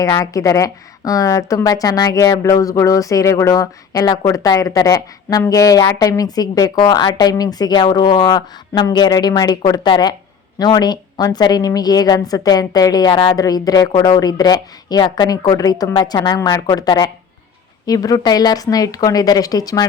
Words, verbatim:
ಹಾಕಿದ್ದಾರೆ. ತುಂಬ ಚೆನ್ನಾಗಿ ಬ್ಲೌಸ್ಗಳು ಸೀರೆಗಳು ಎಲ್ಲ ಕೊಡ್ತಾ ಇರ್ತಾರೆ. ನಮಗೆ ಯಾವ ಟೈಮಿಂಗ್ಸಿಗೆ ಬೇಕೋ ಆ ಟೈಮಿಂಗ್ಸಿಗೆ ಅವರು ನಮಗೆ ರೆಡಿ ಮಾಡಿ ಕೊಡ್ತಾರೆ. ನೋಡಿ ಒಂದ್ಸರಿ ನಿಮಗೆ ಹೇಗೆ ಅನಿಸುತ್ತೆ ಅಂತೇಳಿ ಯಾರಾದರೂ ಇದ್ದರೆ ಕೊಡೋರು ಇದ್ದರೆ ಈ ಅಕ್ಕನಿಗೆ ಕೊಡ್ರಿ, ತುಂಬ ಚೆನ್ನಾಗಿ ಮಾಡಿಕೊಡ್ತಾರೆ. ಇಬ್ಬರು ಟೈಲರ್ಸ್ನ ಇಟ್ಕೊಂಡಿದ್ದಾರೆ ಸ್ಟಿಚ್ ಮಾಡಿ